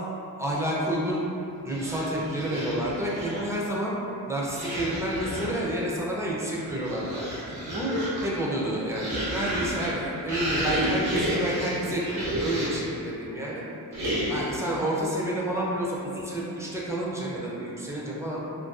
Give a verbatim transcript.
ahlaki uygun duygusal tepkileri veriyorlardı. Kendini her zaman narsistik yerinden gösteriyor ve insanlara yüksek görüyorlardı. Bu hep oluyordu yani. Neredeyse her herkesin herkese öyle bir şey dedim yani. Yani sen orta seviyede falan biliyorsan uzun süre üçte kalınca ya da yükselince falan